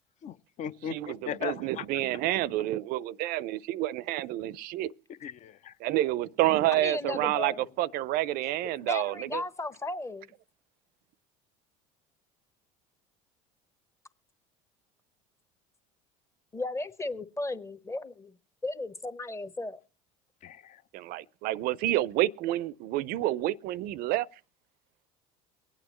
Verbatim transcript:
She was the business being handled is what was happening. She wasn't handling shit. Yeah. That nigga was throwing her ass around like a fucking Raggedy Ann doll. Nigga got so fast. Yeah, that shit was funny. That didn't turn my ass up. And like, like, was he awake when? Were you awake when he left?